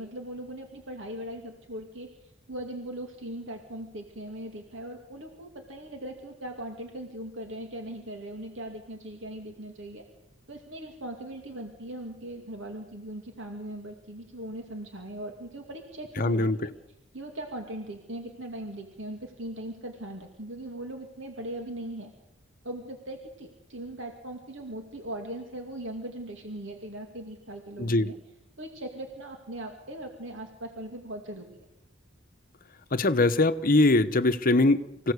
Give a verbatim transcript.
मतलब वो लोगों ने अपनी पढ़ाई वढ़ाई सब छोड़ के पूरा दिन वो लोग स्ट्रीमिंग प्लेटफॉर्म्स देख रहे हैं, मैंने देखा है। और वो लोग को पता ही नहीं लग रहा कि वो क्या कंटेंट कंज्यूम कर रहे हैं, क्या नहीं कर रहे हैं, उन्हें क्या देखना चाहिए, क्या नहीं देखना चाहिए। तो इसमें एक रिस्पॉन्सिबिलिटी बनती है उनके घर वालों की भी, उनकी फैमिली मेम्बर्स की भी, कि वो उन्हें समझाएं और उनके ऊपर एक चेक ध्यान दें उन पे कि वो क्या कंटेंट देखते हैं, कितना टाइम देख रहे हैं, उनके स्क्रीन टाइम्स का ध्यान रखें, क्योंकि वो लोग इतने बड़े अभी नहीं हैं। और मुझे लगता है कि स्ट्रीमिंग प्लेटफॉर्म्स की जो मोस्टली ऑडियंस है वो यंगर जनरेशन ही है, तेरह से बीस साल के लोग जी। ही हैं। तो एक चेक रखना अपने आप पे और अपने आसपास वालों पे बहुत ज़रूरी है। अच्छा, वैसे आप ये जब स्ट्रीमिंग